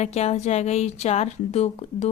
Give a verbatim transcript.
क्या हो जाएगा, ये चार दो दो